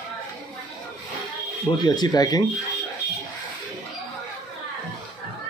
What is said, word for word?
बहुत ही अच्छी पैकिंग।